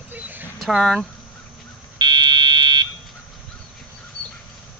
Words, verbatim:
Turn.